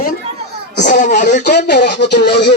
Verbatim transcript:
আসসালামু আলাইকুম ওয়া রাহমাতুল্লাহি